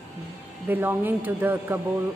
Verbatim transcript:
belonging to the Kabul